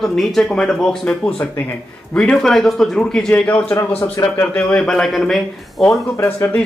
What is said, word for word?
तो नीचे comment box में पूछ सकते हैं। वीडियो को लाइक दोस्तों जरूर कीजिएगा और चैनल को सब्सक्राइब करते हुए बेल आइकन में ऑल को प्रेस कर दीजिए।